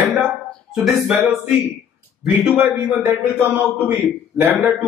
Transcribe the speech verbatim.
lambda. So this velocity v two by v one, that will come out to be lambda two